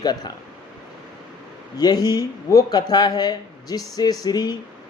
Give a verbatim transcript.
कथा। यही वो कथा है जिससे श्री